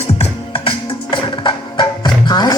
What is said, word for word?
(no speech)